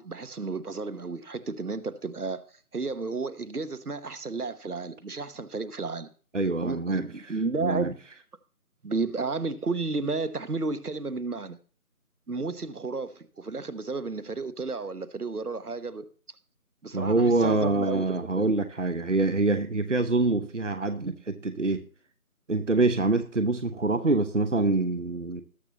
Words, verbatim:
بحس انه بيبقى ظالم قوي، حته ان انت بتبقى هي هو الجائزه اسمها احسن لاعب في العالم مش احسن فريق في العالم. ايوه لاعب بيبقى عامل كل ما تحمله الكلمه من معنى، موسم خرافي، وفي الاخر بسبب ان فريقه طلع ولا فريقه جرى له حاجه بصراحه هو هقول لك حاجه، هي هي هي فيها ظلم وفيها عدل في حته ايه، انت ماشي عملت موسم خرافي بس مثلا